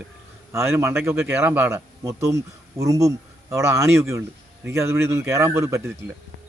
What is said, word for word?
അതിന് മണ്ടയ്ക്കൊക്കെ കയറാൻ പാടാ, മൊത്തവും ഉറുമ്പും അവിടെ ആണിയൊക്കെ ഉണ്ട്. എനിക്ക് അതുവഴി ഒന്നും കയറാൻ പോലും പറ്റിയിട്ടില്ല.